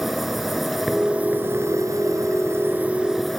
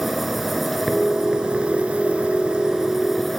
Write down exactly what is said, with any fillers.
(no speech)